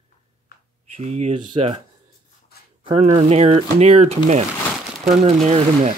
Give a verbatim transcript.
She is uh, purring her near, near to mint. Purring her near to mint.